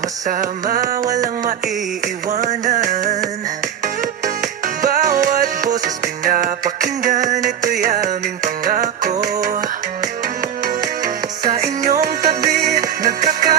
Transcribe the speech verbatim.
Masama, walang maiiwanan. Bawat boses pinapakinggan, ito'y aming pangako. Sa inyong tabi, nagkaka